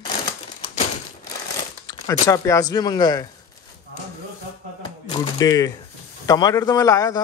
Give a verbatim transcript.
अच्छा प्याज भी मंगाया है। Good day. टमाटर तो मैं लाया था।